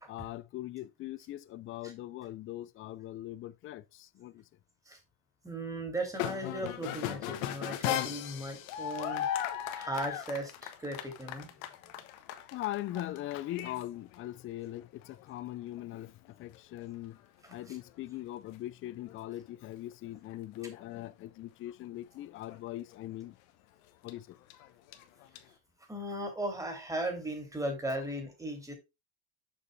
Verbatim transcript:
are curious, curious about the world. Those are valuable traits. What do you say? Mm, that's another way of looking at it. You know, I can be my own harshest critic. You know. Ah, and well, uh, we all, I'll say, like it's a common human aff- affection. I think speaking of appreciating quality, have you seen any good uh, exhibition lately? Advice, I mean, what do you say? Uh, oh, I haven't been to a gallery in Egypt.